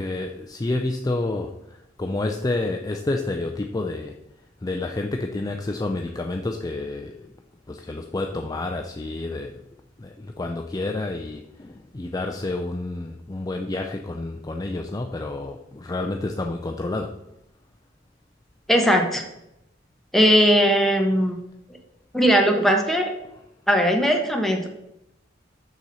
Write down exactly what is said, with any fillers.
Eh, sí he visto como este, este estereotipo de, de la gente que tiene acceso a medicamentos que, pues, que los puede tomar así de, de cuando quiera y, y darse un, un buen viaje con, con ellos, ¿no? Pero realmente está muy controlado. Exacto. Eh, Mira, lo que pasa es que, a ver, hay medicamentos